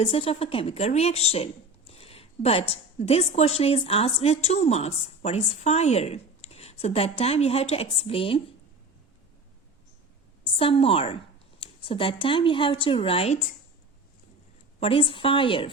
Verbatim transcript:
result of a chemical reaction. But this question is asked in a two marks. What is fire? So that time you have to explain some more. So that time you have to write what is fire.